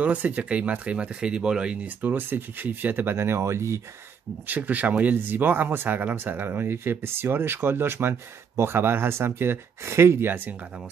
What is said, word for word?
درسته که قیمت قیمت خیلی بالایی نیست، درسته که کیفیت بدن عالی، شکل و شمایل زیبا، اما سرقلم سرقلمی که بسیار اشکال داشت. من با خبر هستم که خیلی از این قلم‌ها